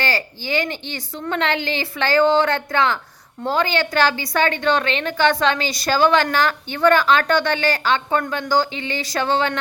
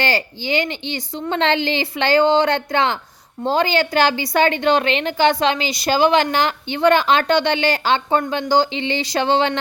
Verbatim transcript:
ಏನು ಈ ಸುಮ್ಮನಲ್ಲಿ ಫ್ಲೈಓವರ್ ಹತ್ರ ಮೋರಿ ಹತ್ರ ಬಿಸಾಡಿದ್ರು ರೇಣುಕಾ ಸ್ವಾಮಿ ಶವವನ್ನ ಇವರ ಆಟೋದಲ್ಲೇ ಹಾಕ್ಕೊಂಡು ಬಂದು ಇಲ್ಲಿ ಶವವನ್ನ